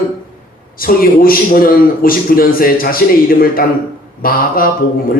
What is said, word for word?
서기 오십오 년, 오십구 년서에 자신의 이름을 딴 마가복음을